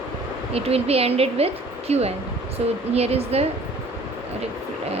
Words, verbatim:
it will be ended with Q N. So here is the uh,